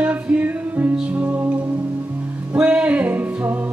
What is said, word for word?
of you, wait for